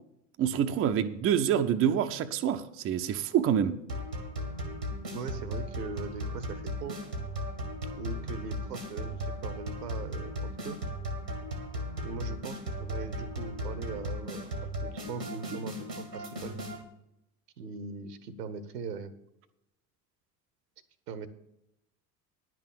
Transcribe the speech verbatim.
On se retrouve avec deux heures de devoirs chaque soir. C'est, c'est fou quand même. Ouais, c'est vrai que euh, des fois ça fait trop. Ou que les profs euh, ne se pardonnent pas euh, entre eux. Et moi je pense qu'il faudrait du coup parler à, à le prof ou justement à le prof principal qui, ce qui permettrait, euh, ce qui permet